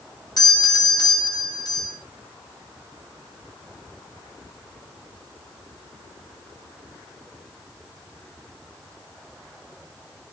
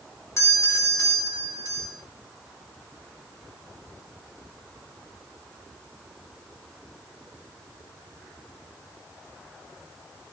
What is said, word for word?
(no speech)